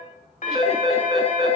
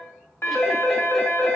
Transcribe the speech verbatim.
(no speech)